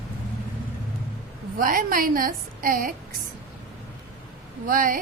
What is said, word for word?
y minus x, y